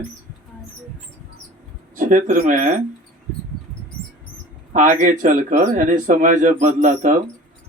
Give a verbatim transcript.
क्षेत्र में आगे चलकर यानी समय जब बदला तब